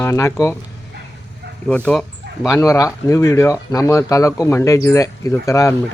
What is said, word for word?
ನಾಲ್ಕು ಇವತ್ತು ಭಾನುವಾರ ನ್ಯೂ ವಿಡಿಯೋ ನಮ್ಮ ತಾಲೂಕು ಮಂಡ್ಯ ಜಿಲ್ಲೆ ಇದು ಕರ ಅಂದ್ಬಿಟ್ಟು